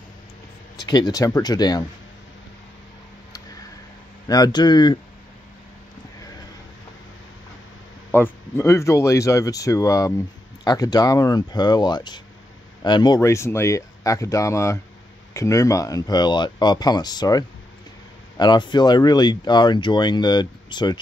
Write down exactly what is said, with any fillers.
to keep the temperature down. Now I do, I've moved all these over to um, Akadama and Perlite, and more recently Akadama, Kanuma and Perlite, oh, pumice, sorry. And I feel they really are enjoying the sort of